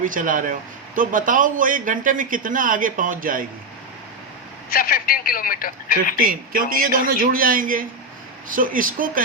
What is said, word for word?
भी चला रहे हो, तो बताओ वो एक घंटे में कितना आगे पहुंच जाएगी? सर पंद्रह किलोमीटर। पंद्रह, क्योंकि ये दोनों जुड़ जाएंगे। सो इसको